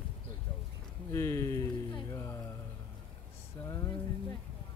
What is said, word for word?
一二三，